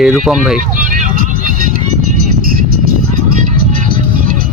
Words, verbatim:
রূপম ভাই।